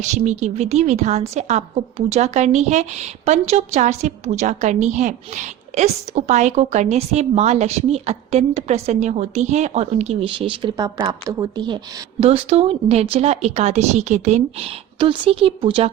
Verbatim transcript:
लक्ष्मी की विधि विधान से आपको पूजा करनी है, पंचोपचार से पूजा करनी है। इस उपाय को करने से माँ लक्ष्मी अत्यंत प्रसन्न होती हैं और उनकी विशेष कृपा प्राप्त होती है। दोस्तों, निर्जला एकादशी के दिन तुलसी की पूजा